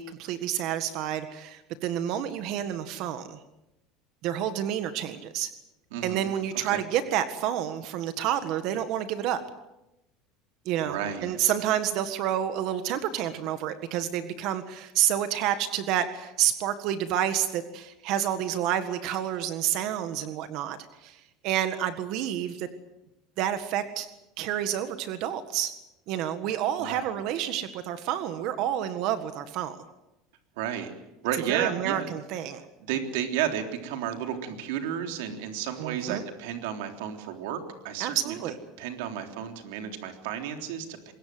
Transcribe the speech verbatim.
completely satisfied. But then the moment you hand them a phone, their whole demeanor changes. Mm-hmm. And then when you try okay. to get that phone from the toddler, they don't want to give it up. You know, right. and sometimes they'll throw a little temper tantrum over it because they've become so attached to that sparkly device that has all these lively colors and sounds and whatnot. And I believe that that effect carries over to adults. You know, we all have a relationship with our phone. We're all in love with our phone. Right. Right. It's a very yeah. American yeah. thing. They, they, yeah, they've become our little computers, and in some ways mm-hmm. I depend on my phone for work. I certainly Absolutely. depend on my phone to manage my finances, to